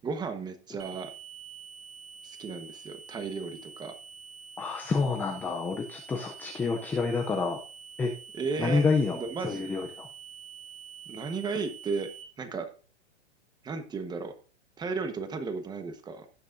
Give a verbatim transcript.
ご飯めっちゃ好きなんですよ。タイ料理とか。あ、そうなんだ。俺ちょっとそっち系は嫌いだから。え、何がいいの？えー、マそうジいう料理の。何がいいって、なんか、なんて言うんだろう。タイ料理とか食べたことないですか？